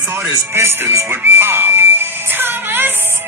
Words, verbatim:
thought his pistons would pop. Thomas!